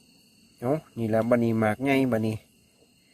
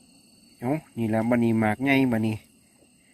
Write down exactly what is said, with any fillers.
เนาะนี่แหละบันนี้หมากไงบันนี้